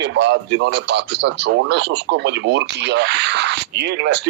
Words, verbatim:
के बाद जिन्होंने पाकिस्तान छोड़ने से उसको मजबूर किया, ये इन्वेस्टिगेशन